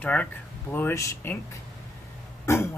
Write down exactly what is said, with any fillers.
dark bluish ink. When